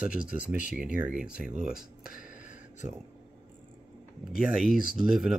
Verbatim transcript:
such as this Michigan here against Saint Louis. So, yeah, he's living up